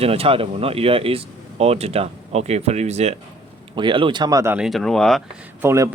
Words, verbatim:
ကျွန်တော်ချရတယ်ပေါ့နော် area is all data okay for reset okay အဲ့လိုချမှတ်တာလဲကျွန်တော်တို့က phone